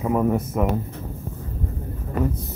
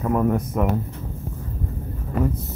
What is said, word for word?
Come on this side. Let's